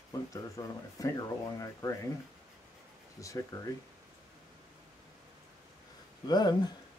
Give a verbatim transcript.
went there for my finger along that grain. This is hickory. Then